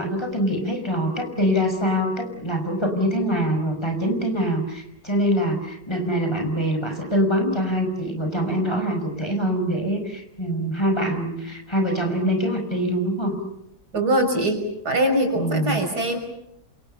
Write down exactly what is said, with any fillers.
nó có kinh nghiệm hết rồi, cách đi ra sao, cách làm thủ tục như thế nào, rồi tài chính thế nào. Cho nên là đợt này là bạn về là bạn sẽ tư vấn cho hai chị vợ chồng em rõ ràng cụ thể hơn để um, hai bạn hai vợ chồng em lên kế hoạch đi luôn, đúng không? Đúng rồi chị, bọn em thì cũng phải phải xem